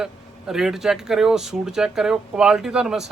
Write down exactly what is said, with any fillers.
rate check ਕਰਿਓ, suit check ਕਰਿਓ, quality ਤੁਹਾਨੂੰ ਮੈਂ